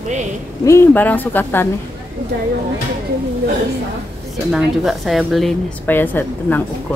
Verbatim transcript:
Nih barang sukatan nih. Senang juga saya beli nih supaya saya tenang ukur.